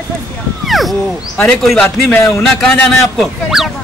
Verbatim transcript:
अरे कोई बात नहीं, मैं हूँ ना, कहाँ जाना है आपको?